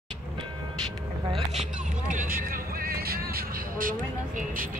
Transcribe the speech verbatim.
Por lo menos sí.